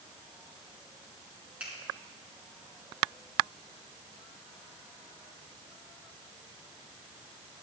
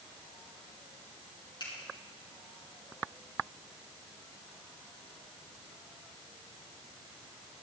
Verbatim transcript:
(no speech)